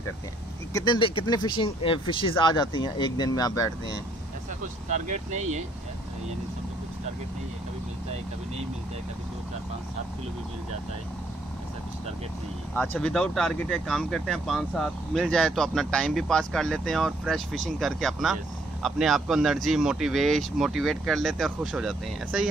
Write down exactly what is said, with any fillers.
करते हैं। कितने कितने फिशिंग फिशेस आ जाती हैं एक दिन में आप बैठते हैं? ऐसा कुछ टारगेट नहीं है, यानी सब कुछ टारगेट नहीं है, कभी मिलता है कभी नहीं मिलता है, कभी दो चार पाँच सात किलो भी मिल जाता है, ऐसा कुछ टारगेट नहीं है। अच्छा, विदाउट टारगेट काम करते हैं, पाँच सात मिल जाए तो अपना टाइम भी पास कर लेते हैं और फ्रेश फिशिंग करके अपना अपने आप को एनर्जी मोटिवेट मोटिवेट कर लेते हैं और खुश हो जाते हैं, ऐसा ही है।